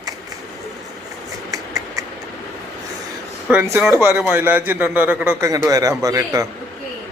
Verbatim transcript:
ഫ്രണ്ട്സിനോട് പറയും മൈലാഞ്ചി ഉണ്ടോ അവരൊക്കെ ഇങ്ങോട്ട് വരാൻ പറയട്ടോ.